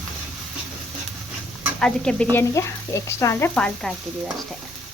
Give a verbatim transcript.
ಅದಕ್ಕೆ ಬಿರಿಯಾನಿಗೆ ಎಕ್ಸ್ಟ್ರಾ ಅಂದರೆ ಪಾಲಕ್ ಹಾಕಿದ್ದೀವಿ ಅಷ್ಟೇ.